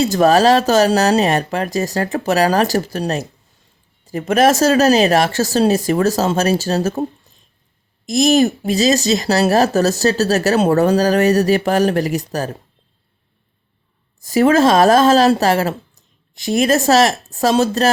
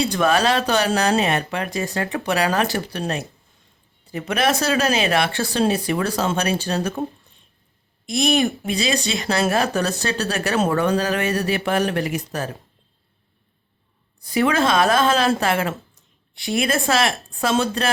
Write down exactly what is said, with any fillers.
ఈ జ్వాలా తోరణాన్ని ఏర్పాటు చేసినట్లు పురాణాలు చెబుతున్నాయి. త్రిపురాసురుడు అనే రాక్షసుని శివుడు సంహరించినందుకు ఈ విజయ చిహ్నంగా తులసి చెట్టు దగ్గర మూడు వందల అరవై ఐదు దీపాలను వెలిగిస్తారు. శివుడు హాలాహలాన్ని తాగడం, క్షీర సముద్ర